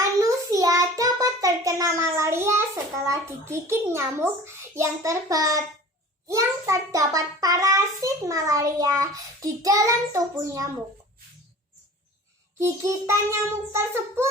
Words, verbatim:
Manusia dapat terkena malaria setelah digigit nyamuk yang terbat yang terdapat parasit malaria di dalam tubuh nyamuk. Gigitan nyamuk tersebut